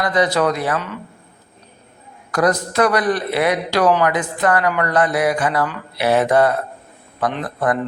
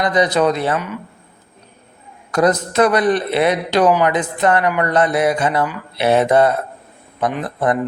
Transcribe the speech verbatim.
രണ്ടാമത്തെ ചോദ്യം, ക്രിസ്തുവിൽ ഏറ്റവും അടിസ്ഥാനമുള്ള ലേഖനം ഏത്?